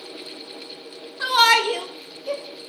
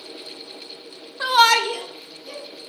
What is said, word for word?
(no speech)